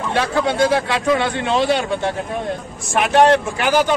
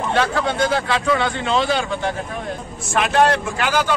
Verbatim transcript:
ਲੱਖ ਬੰਦੇ ਦਾ ਇਕੱਠ ਹੋਣਾ ਸੀ, ਨੌ ਹਜ਼ਾਰ ਬੰਦਾ ਇਕੱਠਾ ਹੋਇਆ। ਸਾਡਾ ਇਹ ਬਕਾਇਦਾ